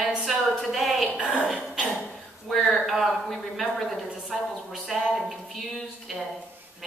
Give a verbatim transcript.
And so today, where um, we remember that the disciples were sad and confused and